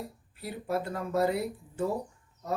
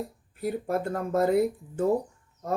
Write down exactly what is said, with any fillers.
फिर पद नंबर एक, दो